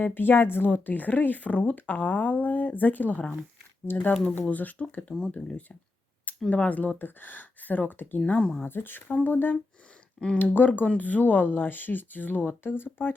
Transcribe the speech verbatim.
п'ять злотих грейпфрут, але за кілограм. Недавно було за штуки, тому дивлюся. два злотих сирок такий намазочка буде. Горгонзола шість злотих за пачку.